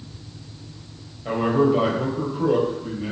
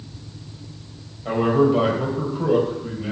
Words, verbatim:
However, by hook or crook, we've